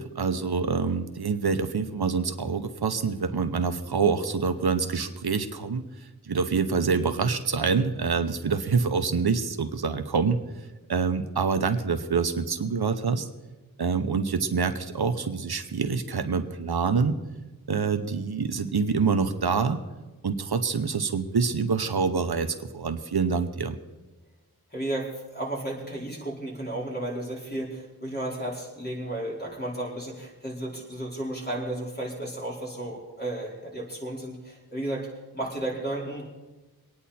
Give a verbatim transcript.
Also, ähm, den werde ich auf jeden Fall mal so ins Auge fassen. Ich werde mal mit meiner Frau auch so darüber ins Gespräch kommen. Die wird auf jeden Fall sehr überrascht sein. Äh, das wird auf jeden Fall aus dem Nichts so gesagt kommen. Ähm, aber danke dir dafür, dass du mir zugehört hast. Ähm, und jetzt merke ich auch so diese Schwierigkeiten beim Planen, äh, die sind irgendwie immer noch da. Und trotzdem ist das so ein bisschen überschaubarer jetzt geworden. Vielen Dank dir. Ja, wie gesagt, auch mal vielleicht mit K Is gucken, die können ja auch mittlerweile sehr viel, würde ich noch ans Herz legen, weil da kann man es auch ein bisschen der Situ Situation beschreiben, da sucht vielleicht das Beste raus, was so, äh, ja, die Optionen sind. Wie gesagt, mach dir da Gedanken,